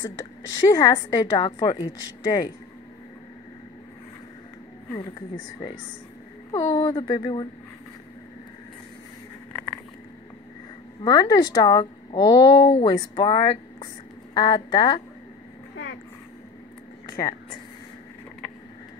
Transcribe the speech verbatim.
She has a dog for each day. Oh, look at his face. Oh, the baby one. Monday's dog always barks at the cat. cat.